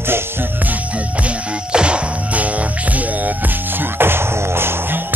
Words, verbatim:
Fuck a nigga with a tech nine trying to take mine.